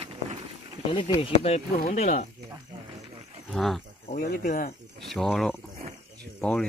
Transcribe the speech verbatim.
Jadi tu si baik pun honda lah. Ha. Oh yang itu ha. Solo. Si Paul